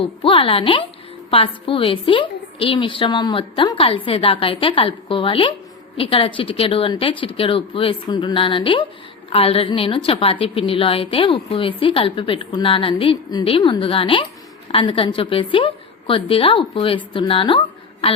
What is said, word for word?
ఉప్పు అలానే పసుపు వేసి ఈ మిశ్రమం మొత్తం కలిసేదాకా అయితే కలుపుకోవాలి. ఇక్కడ చిటికెడు అంటే చిటికెడు ఉప్పు వేసుకుంటున్నానండి. ఆల్రెడీ నేను చపాతీ పిండిలో అయితే ఉప్పు వేసి కలిపి పెట్టుకున్నానండి ముందుగానే, అందుకని చెప్పేసి కొద్దిగా ఉప్పు వేస్తున్నాను.